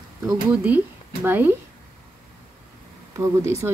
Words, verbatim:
Togudi by Pogudi. So